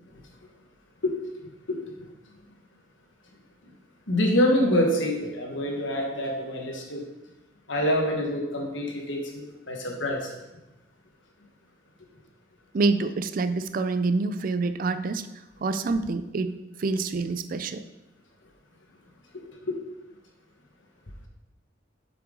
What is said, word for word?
The hummingbird secret. I'm going to add that to my list too. I love when a book completely takes me by surprise. Me too. It's like discovering a new favorite artist or something. It feels really special.